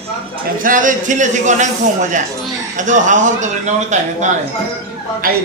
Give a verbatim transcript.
Yang sana tu cile sih kau nang thong aja. Aduh hau hau tu beri nama tak ni kau ni.